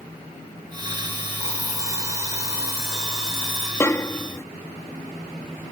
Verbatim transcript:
(no speech)